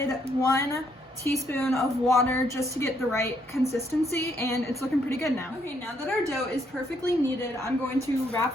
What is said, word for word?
One teaspoon of water just to get the right consistency, and it's looking pretty good now. Okay, now that our dough is perfectly kneaded, I'm going to wrap